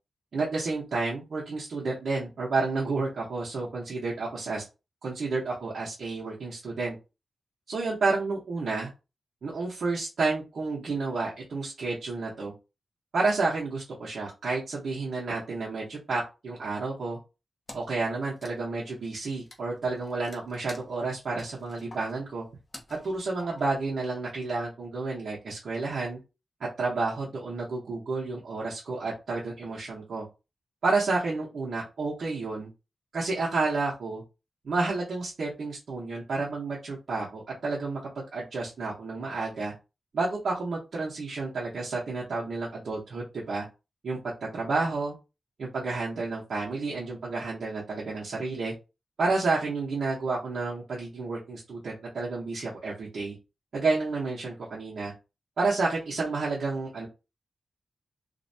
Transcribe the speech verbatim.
And at the same time, working student din or parang nagwo-work ako. So, considered ako sas considered ako as a working student. So yun, parang nung una, noong first time kong ginawa itong schedule na 'to, para sa'kin gusto ko siya kahit sabihin na natin na medyo packed yung araw ko o kaya naman talagang medyo busy or talagang wala na akong masyadong oras para sa mga libangan ko at puro sa mga bagay na lang na kailangan kong gawin like eskuwelahan at trabaho, doon nagugugol yung oras ko at talagang emosyon ko. Para sa'kin nung una, okey yun kasi akala ko mahalagang stepping stone yun para mag-mature pa ako at talagang makapag-adjust na ako ng maaga bago pa ako mag-transition talaga sa tinatawag nilang adulthood, 'di ba? Yung pagtatrabaho, yung pagha-handle ng family, and yung pagha-handle na talaga ng sarili. Para sa akin yung ginagawa ko ng pagiging working student na talagang busy ako everyday, kagaya ng na-mention ko kanina, para sa akin isang mahalagang ano